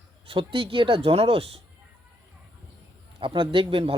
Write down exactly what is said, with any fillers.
সত্যিই কি এটা জনরস? আপনারা দেখবেন।